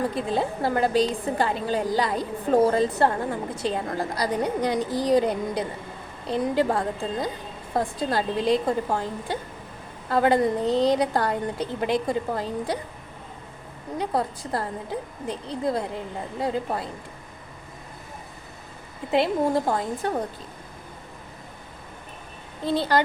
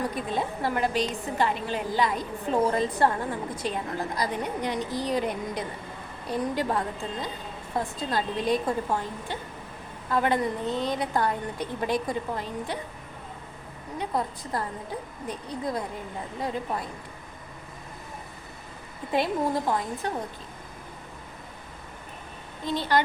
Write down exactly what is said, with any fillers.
നമുക്കിതിൽ നമ്മുടെ ബേസും കാര്യങ്ങളും എല്ലാം ആയി. ഫ്ലോറൽസാണ് നമുക്ക് ചെയ്യാനുള്ളത്. അതിന് ഞാൻ ഈ ഒരു എൻഡ് എൻഡ് ഭാഗത്തുനിന്ന് ഫസ്റ്റ് നടുവിലേക്കൊരു പോയിൻറ്റ്, അവിടെ നിന്ന് നേരെ താഴ്ന്നിട്ട് ഇവിടേക്കൊരു പോയിൻറ്റ്, പിന്നെ കുറച്ച് താഴ്ന്നിട്ട് ഇതുവരെ ഉള്ളതിൽ ഒരു പോയിൻറ്റ്. ഇത്രയും മൂന്ന് പോയിൻറ്റ്സ് വർക്ക് ചെയ്യും. ഇനി